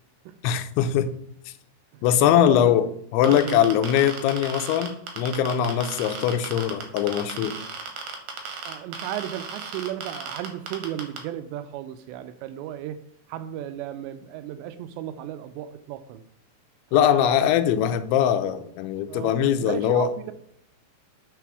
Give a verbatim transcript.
بس انا لو هقول لك على الامنيه التانية مثلا، ممكن انا عن نفسي اختار الشهره، ابقى مشهور. آه، مش عارف، انا حاسس ان انا بقى عندي فوبيا من الجانب ده خالص يعني، فاللي هو ايه، حابب لا ما يبقى- ما يبقاش مسلط عليا الاضواء اطلاقا. لا انا عادي بحبها، يعني بتبقى اه ميزه اللي ماشي، اه في هو. ناس